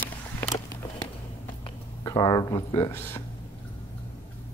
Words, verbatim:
carved with this.